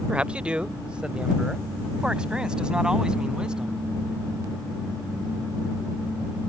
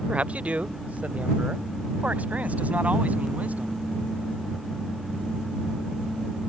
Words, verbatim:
Perhaps you do, said the Emperor, for experience does not always mean wisdom.